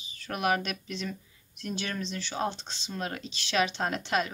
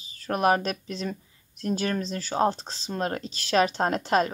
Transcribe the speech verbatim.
Şuralarda hep bizim zincirimizin şu alt kısımları ikişer tane tel var.